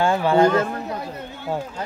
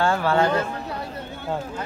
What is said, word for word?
ভালো